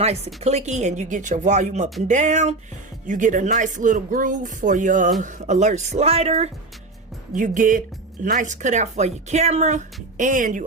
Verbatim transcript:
nice and clicky, and you get your volume up and down. You get a nice little groove for your alert slider. You get nice cutout for your camera, and you